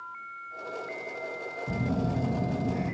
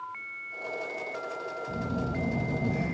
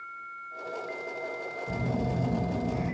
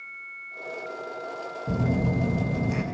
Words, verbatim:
(no speech)